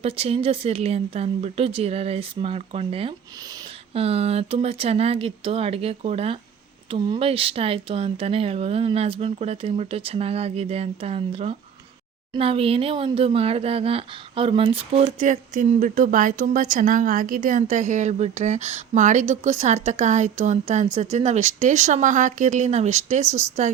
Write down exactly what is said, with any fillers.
ಸ್ವಲ್ಪ ಚೇಂಜಸ್ ಇರಲಿ ಅಂತ ಅಂದ್ಬಿಟ್ಟು ಜೀರಾ ರೈಸ್ ಮಾಡಿಕೊಂಡೆ. ತುಂಬ ಚೆನ್ನಾಗಿತ್ತು, ಅಡುಗೆ ಕೂಡ ತುಂಬ ಇಷ್ಟ ಆಯಿತು ಅಂತಲೇ ಹೇಳ್ಬೋದು. ನನ್ನ ಹಸ್ಬೆಂಡ್ ಕೂಡ ತಿಂದ್ಬಿಟ್ಟು ಚೆನ್ನಾಗಾಗಿದೆ ಅಂತ ಅಂದರು. ನಾವು ಏನೇ ಒಂದು ಮಾಡಿದಾಗ ಅವ್ರು ಮನಸ್ಫೂರ್ತಿಯಾಗಿ ತಿಂದ್ಬಿಟ್ಟು ಬಾಯಿ ತುಂಬ ಚೆನ್ನಾಗಾಗಿದೆ ಅಂತ ಹೇಳಿಬಿಟ್ರೆ ಮಾಡಿದ್ದಕ್ಕೂ ಸಾರ್ಥಕ ಆಯಿತು ಅಂತ ಅನಿಸುತ್ತೆ. ನಾವು ಎಷ್ಟೇ ಶ್ರಮ ಹಾಕಿರಲಿ, ನಾವು ಎಷ್ಟೇ ಸುಸ್ತಾಗಿ